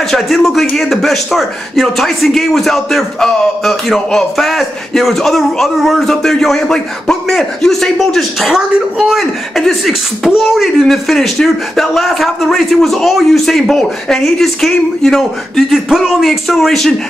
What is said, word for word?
I didn't look like he had the best start. You know, Tyson Gay was out there, uh, uh, you know, uh, fast. There was other other runners up there, Johan Blake. But man, Usain Bolt just turned it on and just exploded in the finish, dude. That last half of the race, it was all Usain Bolt, and he just came, you know, just put on the acceleration